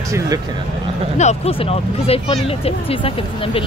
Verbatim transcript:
Actually looking at it. No, of course they're not, because they've probably looked at it for two seconds and then been